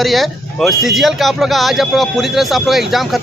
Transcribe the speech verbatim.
है और सीजीएल का आप लोग आज आप लोग पूरी तरह से आप लोग एग्जाम खत्म